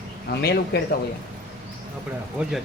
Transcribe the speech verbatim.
મેલ ઉખેડતા હોય આપણે હોજટ